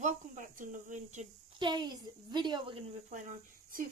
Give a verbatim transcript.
Welcome back to another. In today's video we're going to be playing on Super